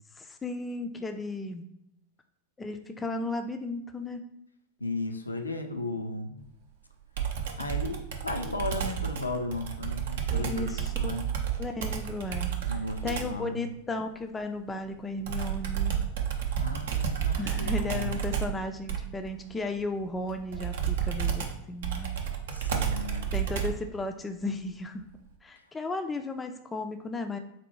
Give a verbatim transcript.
Sim, que ele, ele fica lá no labirinto, né? Isso, ele é o. Ah, ele faz Voldemort, Voldemort, né? Isso, Eu. lembro, é. Ah, eu Tem o gostava. bonitão que vai no baile com a Hermione. Ah, Ele é um personagem diferente, que aí o Rony já fica meio assim. Tem sim. todo esse plotzinho. Que é o alívio mais cômico, né? Mas